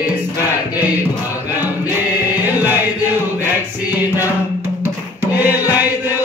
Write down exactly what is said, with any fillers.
यसबाटै भगाउने लगाइदेऊ भ्याक्सिन।